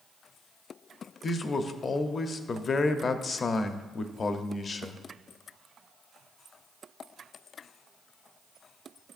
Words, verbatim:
This was always a very bad sign with Polynesia.